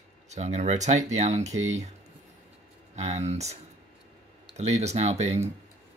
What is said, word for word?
So I'm going to rotate the Allen key, and the lever's now being